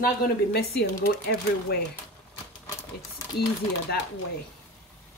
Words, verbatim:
not going to be messy and go everywhere. It's easier that way.